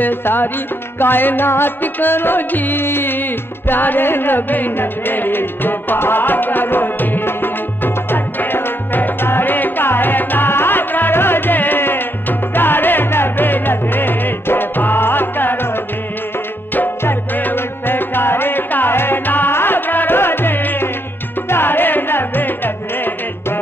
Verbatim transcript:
सारी कायनात करो जी, प्यारे नबी नबी इत्तेफाक करो जी, सारी कायनात करो जी, प्यारे नबी नबी इत्तेफाक करो जी, चलते उठते सारी कायनात करो जी, प्यारे नबी नबी